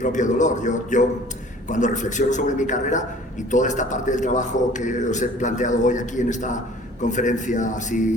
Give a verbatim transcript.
propio dolor. Yo, yo cuando reflexiono sobre mi carrera y toda esta parte del trabajo que os he planteado hoy aquí en esta conferencia así